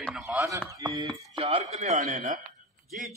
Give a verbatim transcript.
ਨਮਾਨ ਇਹ ਚਾਰ ਘਲਿਆਣੇ ਨਾ ਜੀ